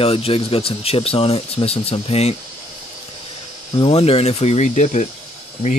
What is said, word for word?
The jig's got some chips on it. It's missing some paint. We were wondering if we re-dip it, re